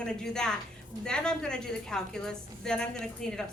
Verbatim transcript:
gonna do that, then I'm gonna do the calculus, then I'm gonna clean it up